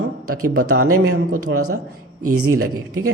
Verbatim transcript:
हूँ ताकि बताने में हमको थोड़ा सा ईजी लगे, ठीक है।